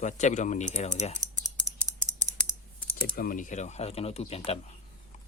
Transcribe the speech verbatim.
သူကကြက်ပြီးတော့မနေခဲ့တော့ဗျာကြက်ပြီးတော့မနေခဲ့တော့အဲ့တော့ကျွန်တော်သူ့ပြန်တက်မှာ